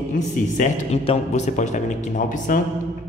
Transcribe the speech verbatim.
em si, certo? Então, você pode estar vendo aqui na opção